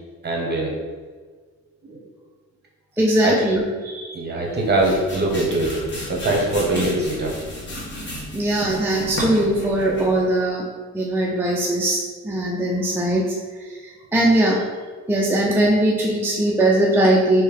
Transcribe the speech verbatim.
and where. I think, Exactly. yeah, I think I'll look into it. But thanks for bringing this detail. Yeah, thanks to you for all the you know advices and the insights. And yeah, yes, and when we treat sleep as a priority,